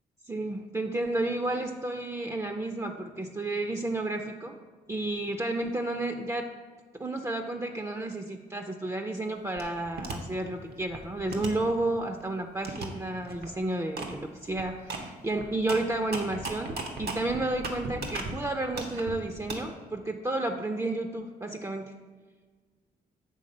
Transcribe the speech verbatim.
Sí, te entiendo. Yo igual estoy en la misma porque estudié diseño gráfico y realmente no ne- ya uno se da cuenta de que no necesitas estudiar diseño para hacer lo que quieras, ¿no? Desde un logo hasta una página, el diseño de, de lo que sea. Y, a- y yo ahorita hago animación y también me doy cuenta que pude haber no estudiado diseño porque todo lo aprendí en YouTube, básicamente.